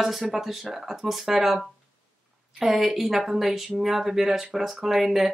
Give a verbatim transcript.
Bardzo sympatyczna atmosfera i na pewno jeśli miała wybierać po raz kolejny